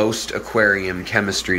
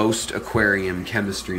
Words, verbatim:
post-aquarium chemistry